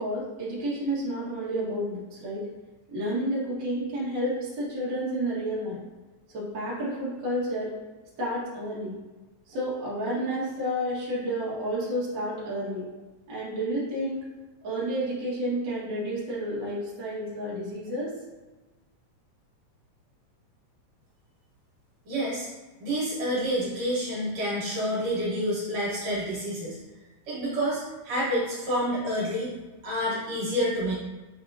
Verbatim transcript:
Because education is not only about books, right? Learning the cooking can help the children in the real life. So packed food culture starts early. So awareness uh, should uh, also start early. And do you think early education can reduce the lifestyles uh, diseases? Yes, this early education can surely reduce lifestyle diseases. Like because habits formed early are easier to maintain.